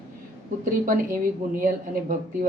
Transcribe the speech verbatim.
પુત્રી પણ એવી ગુણિયલ અને ભક્તિવાળી